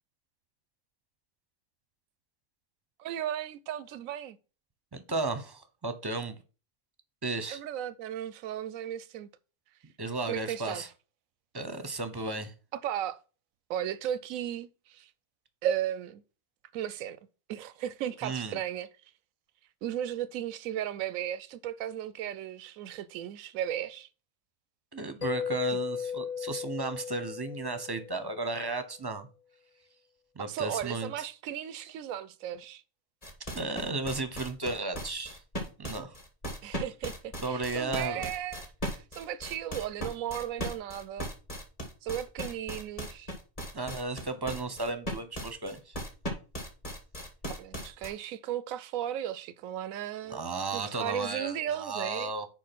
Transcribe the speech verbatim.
Oi, oi, então, tudo bem? Então, ao tempo, É diz, verdade, já não falávamos há imenso tempo. diz lá o Como é que que é que se tens estado? passa. Ah, sempre bem. Opá, olha, estou aqui ahm, com uma cena um bocado Hum, estranha. Os meus ratinhos tiveram bebés. Tu por acaso não queres uns ratinhos, bebés? eh, por acaso, se fo- se fosse um hamsterzinho, ainda aceitava. Agora, ratos, não. Não São, apetece olha, são muito. mais pequeninos que os hamsters. Ah, mas eu prefiro ter ratos. Não. Muito São obrigado. bem, são bem chill, olha, não mordem, não nada. São bem pequeninos. Ah, não, és capaz de não estarem muito bem com os meus cães. Olha, os cães ficam cá fora, eles ficam lá na, no Não, então não terráriozinho é. deles, né? Não.